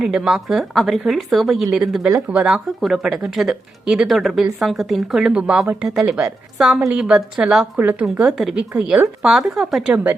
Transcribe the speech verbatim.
காரணமாக அவர்கள் சேவையில் இருந்து விலகுவதாக கூறப்படுகின்றது. இது தொடர்பில் சங்கத்தின் கொழும்பு மாவட்ட தலைவர் சாமலி வத்சலா குலதுங்க தெரிவிக்கையில், பாதுகாப்பற்ற